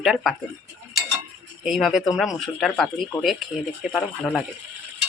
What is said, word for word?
ডাল পাতুরি। এইভাবে তোমরা মুসুর ডাল পাতুরি করে খেয়ে দেখতে পারো, ভালো লাগে।